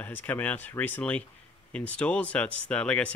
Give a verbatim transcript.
has come out recently in stores. So it's the LEGO